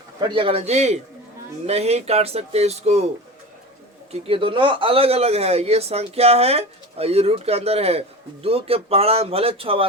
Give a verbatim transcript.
Cut जाएगा ना जी, नहीं काट सकते इसको क्योंकि दोनों अलग अलग है। ये संख्या है और ये रूट के अंदर है। दो के पहाड़ा में भले छह